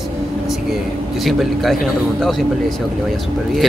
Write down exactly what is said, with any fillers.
Así que yo siempre, cada vez que me han preguntado, siempre le deseo que le vaya súper bien.